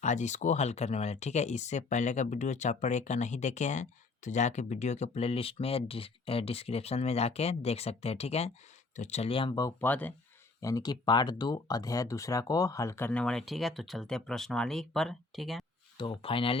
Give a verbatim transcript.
आज इसको हल करने वाले हैं, ठीक है। इससे पहले का वीडियो चैप्टर एक का नहीं देखे हैं तो जाके वीडियो के प्लेलिस्ट में डिस्क्रिप्शन में जाके देख सकते हैं, ठीक है। तो चलिए हम बहुपद यानी कि पार्ट दो अध्याय दूसरा को हल करने वाले, ठीक है। तो चलते हैं प्रश्न वाली पर, ठीक है। तो फाइनली